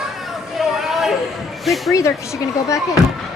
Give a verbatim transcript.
Quick breather, because you're going to go back in.